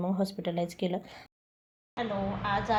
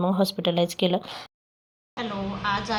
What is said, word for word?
मग हॉस्पिटलाइज केलं. हॅलो, आज